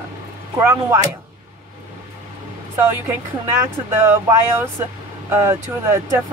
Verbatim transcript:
ground wire. So you can connect the wires uh, to the different